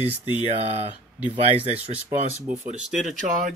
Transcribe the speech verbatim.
is the uh, device that's responsible for the stator charge.